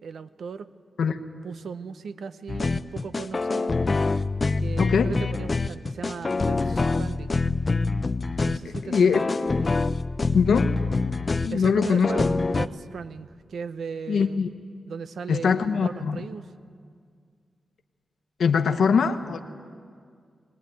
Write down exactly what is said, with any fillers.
el autor puso música así un poco conocida que okay. creo que ponía mucha, que se llama Death Stranding. ¿Y, no? Es no lo conozco. Death Stranding, que es de ¿Y, donde sale está como Reus. ¿En plataforma?